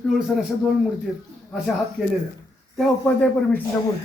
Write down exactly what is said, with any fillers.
पिवळसर अशा दोन मूर्ती आहेत, अशा हात केलेल्या त्या उपाध्याय परमेश्वरच्या मूर्ती.